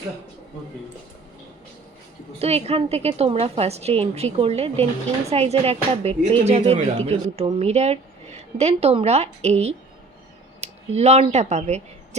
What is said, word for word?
তো এখান থেকে তোমরা ফার্স্টে এন্ট্রি করলে, দেন কিং সাইজের একটা বেড পেয়ে যাবে, দুদিকে দুটো মিরর, দেন তোমরা এই লনটা পাবে।